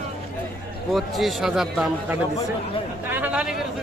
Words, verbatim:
পঁচিশ হাজার দাম কাটে দিচ্ছে।